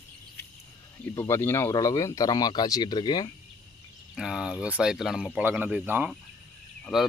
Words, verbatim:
இப்போ பார்த்திங்கன்னா ஓரளவு தரமாக காய்ச்சிக்கிட்டு இருக்கு. விவசாயத்தில் நம்ம பழகினது இதுதான். அதாவது